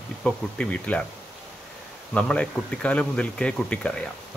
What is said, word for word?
ഇപ്പോൾ കുട്ടി വീട്ടിലാണ്. നമ്മളെ കുട്ടിക്കാലം മുതൽക്കേ കുട്ടിക്കറിയാം